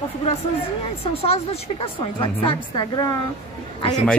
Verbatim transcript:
Configuraçãozinha, são só as notificações, uhum. WhatsApp, Instagram. Aí é